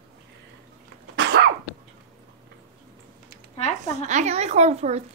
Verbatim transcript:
I can record for